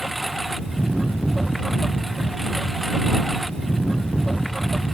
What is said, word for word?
(no speech)